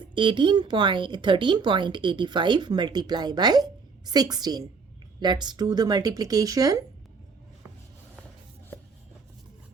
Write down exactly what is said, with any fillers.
eighteen point, thirteen point eight five multiply by sixteen. Let's do the multiplication.